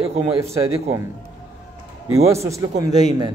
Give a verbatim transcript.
وإفسادكم، بيوسوس لكم دايما